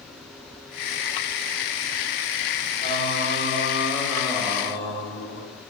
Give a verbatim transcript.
(no speech)